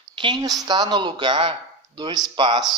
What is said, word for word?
Quem está no lugar do espaço?